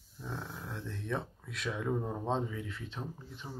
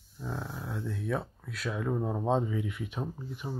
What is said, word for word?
هذه هي يشعلوا نورمال فيريفيتهم لقيتهم